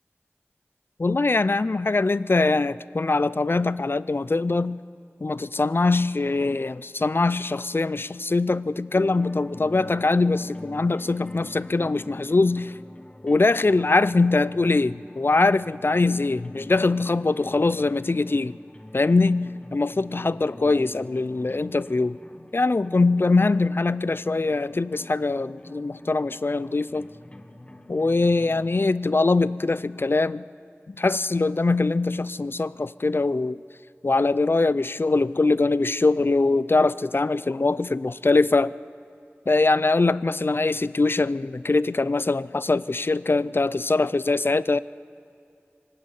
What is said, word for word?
والله يعني أهم حاجة اللي أنت يعني تكون على طبيعتك على قد ما تقدر، وما تتصنعش ما تتصنعش شخصية مش شخصيتك، وتتكلم بط- بطبيعتك عادي، بس يكون عندك ثقة في نفسك كده ومش مهزوز، وداخل عارف أنت هتقول إيه وعارف أنت عايز إيه، مش داخل تخبط وخلاص زي ما تيجي تيجي. فاهمني؟ المفروض تحضر كويس قبل الانترفيو يعني، وكنت مهندم حالك كده شوية، تلبس حاجة محترمة شوية نظيفة، ويعني ايه تبقى لابق كده في الكلام، تحسس اللي قدامك اللي انت شخص مثقف كده و... وعلى دراية بالشغل بكل جوانب الشغل، وتعرف تتعامل في المواقف المختلفة. يعني اقول لك مثلا اي سيتويشن كريتيكال مثلا حصل في الشركة، انت هتتصرف ازاي ساعتها.